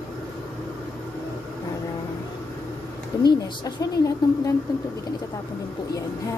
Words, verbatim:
para luminis. Actually, lahat ng, ng tubigan itatapon din po yan, ha?